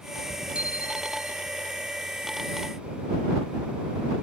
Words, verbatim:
(no speech)